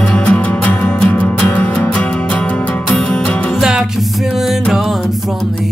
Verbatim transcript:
like you're feeling on from the